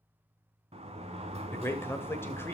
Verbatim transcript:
The great conflict increased.